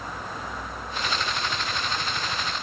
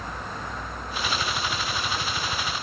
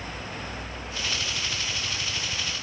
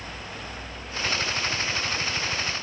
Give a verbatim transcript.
(no speech)